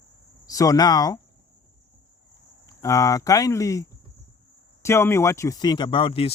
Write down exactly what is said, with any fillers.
So now, uh, kindly tell me what you think about this